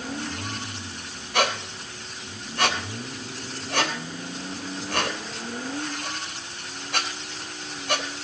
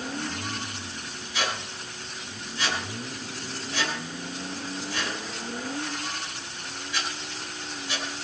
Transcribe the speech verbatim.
(no speech)